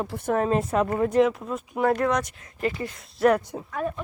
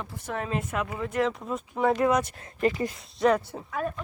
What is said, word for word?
opuszczone miejsca, bo będziemy po prostu nagrywać jakieś rzeczy. Ale